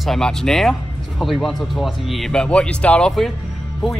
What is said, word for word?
so much now. It's probably once or twice a year. But what you start off with, pull your